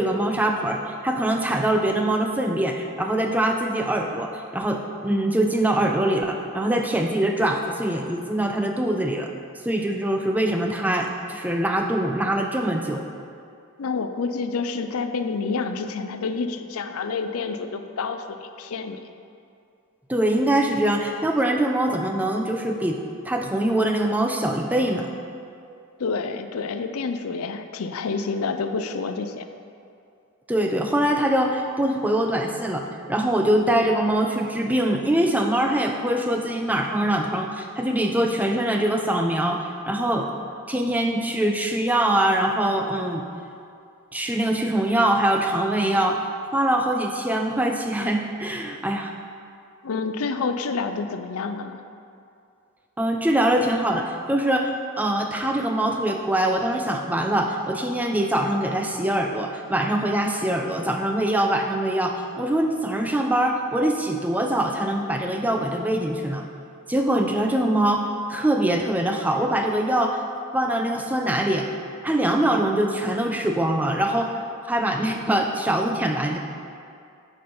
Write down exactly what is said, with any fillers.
这个猫砂盆，它可能踩到了别的猫的粪便，然后再抓自己耳朵，然后嗯就进到耳朵里了，然后再舔自己的爪子，所以也进到它的肚子里了。所以这就是为什么它就是拉肚拉了这么久。那我估计就是在被你领养之前，它就一直这样，然后那个店主就不告诉你，骗你。对，应该是这样，要不然这个猫怎么能就是比它同一窝的那个猫小一倍呢？对对，这店主也挺黑心的，就不说这些。对对，后来他就不回我短信了，然后我就带这个猫去治病，因为小猫它也不会说自己哪儿疼哪儿疼，它就得做全身的这个扫描，然后天天去吃药啊，然后嗯吃那个驱虫药，还有肠胃药，花了好几千块钱，哎呀。嗯，最后治疗的怎么样呢？嗯、呃，治疗的挺好的，就是呃，它这个猫特别乖。我当时想，完了，我天天得早上给它洗耳朵，晚上回家洗耳朵，早上喂药，晚上喂药。我说早上上班，我得起多早才能把这个药给它喂进去呢？结果你知道这个猫特别特别的好，我把这个药放到那个酸奶里，它两秒钟就全都吃光了，然后还把那个勺子舔干净。